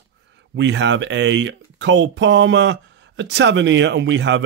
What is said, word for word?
we have a Cole Palmer, a Tavernier, and we have